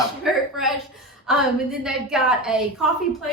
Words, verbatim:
Very fresh. Um, and then they've got a coffee place